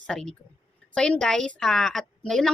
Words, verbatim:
sarili ko. So yun guys, uh, at ngayon lang